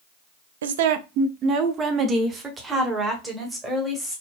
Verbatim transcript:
Is there n- no remedy for cataract in its early